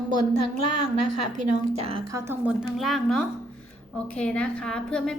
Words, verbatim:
บนทั้งล่างนะคะพี่น้องจ๋าเข้าทั้งบนทั้งล่างเนาะโอเคนะคะเพื่อไม่